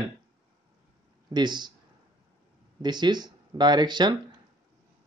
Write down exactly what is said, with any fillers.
this this is direction